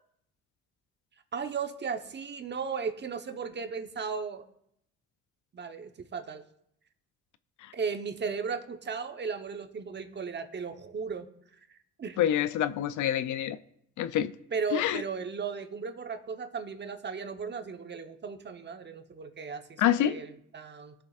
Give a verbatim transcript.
Ay, hostia, sí, no, es que no sé por qué he pensado. Vale, estoy fatal. Eh, mi cerebro ha escuchado El amor en los tiempos del cólera, te lo juro. Pues yo eso tampoco sabía de quién era. En fin. Pero, pero en lo de Cumbres Borrascosas también me la sabía, no por nada, sino porque le gusta mucho a mi madre, no sé por qué, así ¿Ah, sí? súper en plan.